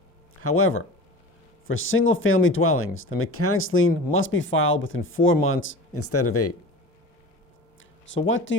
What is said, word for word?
However, for single-family dwellings, the mechanics lien must be filed within four months instead of eight. So what do